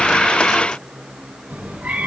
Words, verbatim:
(no speech)